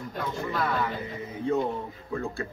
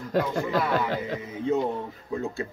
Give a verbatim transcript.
Insomma, io quello che